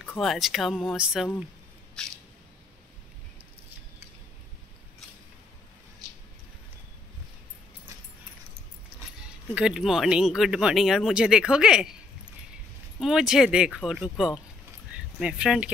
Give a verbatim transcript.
देखो आज का मौसम गुड मॉर्निंग गुड मॉर्निंग। और मुझे देखोगे? मुझे देखो, रुको मैं फ्रंट